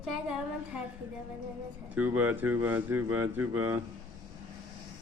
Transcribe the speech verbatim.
جای دارم من ترتیده بدنه. توبه توبه توبه توبه.